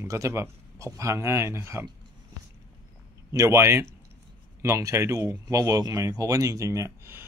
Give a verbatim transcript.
มันก็จะแบบพกพาง่ายนะครับเดี๋ยวไว้ลองใช้ดูว่าเวิร์กไหมเพราะว่าจริงๆเนี่ย